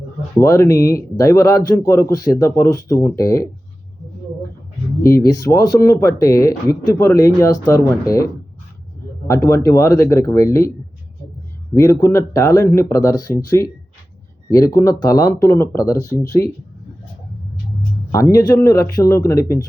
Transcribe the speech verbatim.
వారిని దైవరాజ్యం కొరకు సిద్ధపరుస్తూ ఉంటే ఈ విశ్వాసులను పట్టే యుక్తిపరులు ఏం చేస్తారు అంటే అటువంటి వారి దగ్గరికి వెళ్ళి వీరికున్న టాలెంట్ని ప్రదర్శించి వీరికున్న తలాంతులను ప్రదర్శించి అన్యజనుల్ని రక్షణలోకి నడిపించు